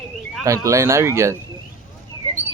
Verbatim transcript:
કંઈક લઈને આવી ગયા છે.